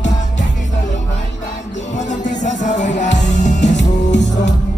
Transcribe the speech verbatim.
Cuando empiezas a bailar es justo.